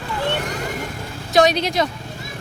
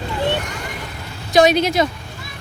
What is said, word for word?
চো এদিকে চো।